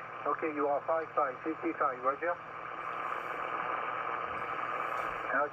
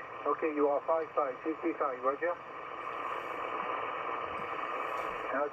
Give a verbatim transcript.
Okay, you are five five, fifty-five, roger.